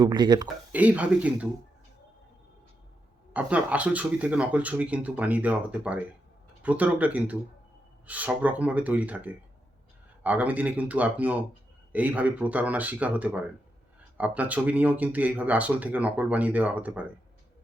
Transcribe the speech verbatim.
Duplicate এইভাবে কিন্তু আপনার আসল ছবি থেকে নকল ছবি কিন্তু বানিয়ে দেওয়া হতে পারে। প্রতারকটা কিন্তু সব রকমভাবে তৈরি থাকে। আগামী দিনে কিন্তু আপনিও এইভাবে প্রতারণার শিকার হতে পারেন। আপনার ছবি নিয়েও কিন্তু এইভাবে আসল থেকে নকল বানিয়ে দেওয়া হতে পারে।